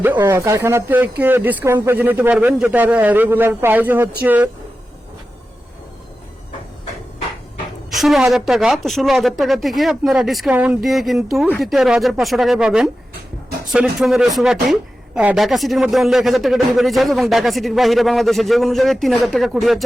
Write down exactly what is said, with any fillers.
কারখানা থেকে ডিসকাউন্ট পেয়ে নিতে পারবেন, যেটার রেগুলার প্রাইস হচ্ছে ষোলো হাজার টাকা। তো ষোলো হাজার টাকা থেকে আপনারা ডিসকাউন্ট দিয়ে কিন্তু এটি তেরো হাজার পাঁচশো টাকায় পাবেন। সলিড ফোমের এই সোফাটি ঢাকা সিটির মধ্যে অনলি এক হাজার টাকা ডেলিভারি চার্জ এবং ঢাকা সিটির বাইরে বাংলাদেশের যে কোনো জায়গায় তিন হাজার টাকা কুরিয়ার